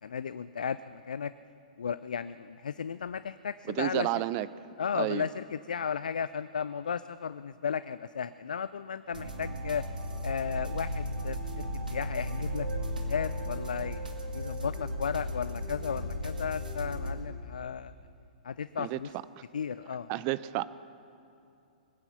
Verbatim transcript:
فنادق وأنت قاعد في مكانك، ويعني بحيث إن أنت ما تحتاجش بقى لا وتنزل على شركة هناك. آه، لا أيوه. شركة سياحة ولا حاجة، فأنت موضوع السفر بالنسبة لك هيبقى سهل، إنما طول ما أنت محتاج آآ واحد في شركة سياحة يحجز لك تذكيرات والّا ي يضبّط لك ورق والّا كذا والّا كذا، أنت يا معلم ه هتدفع فلوس هتدفع، كتير آه. هتدفع.